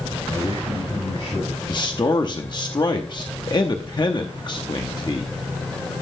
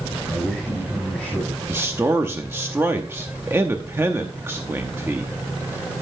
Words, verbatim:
The stars and stripes, independent, exclaimed he.